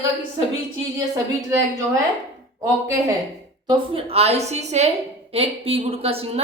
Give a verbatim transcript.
कि सभी चीज या सभी ट्रैक जो है ओके है, तो फिर आईसी से एक पी गुड का सिग्नल